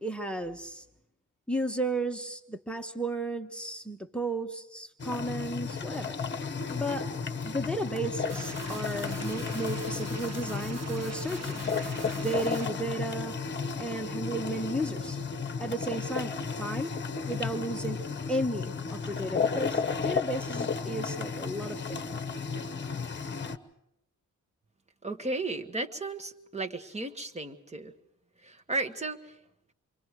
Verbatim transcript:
It has users, the passwords, the posts, comments, whatever. But the databases are mo- more specifically designed for searching, updating the data, and handling many users at the same time, time without losing any of the data because databases is like a lot of things. Okay, that sounds like a huge thing too. All right, so